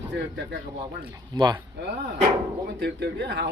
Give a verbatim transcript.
ถือแต่แกก็บอกมันบ่เออผมมันถือถือเนี่ยหา